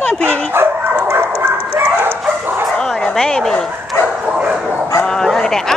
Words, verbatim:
Come on, Petey. Oh, the baby. Oh, look at that.